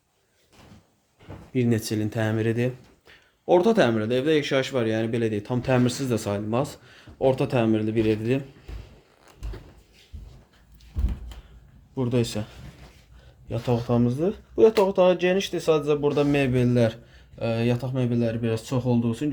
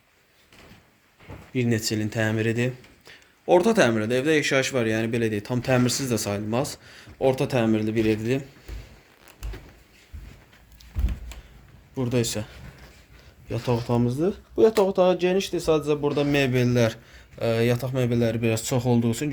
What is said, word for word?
Bir neçə ilin təmiridir. Orta təmirlidir. Evdə yaşayış var, yəni belə deyil. Tam təmirsiz də sayılmaz. Orta təmirli bir evdir. Burada isə yataq otağımızdır. Bu yataq otağı genişdir. Sadəcə burada mebellər, yataq mebelləri biraz çox olduğu üçün